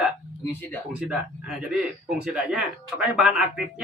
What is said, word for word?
Fungisida. Fungisida. Nah, jadi fungisidanya pokoknya bahan aktifnya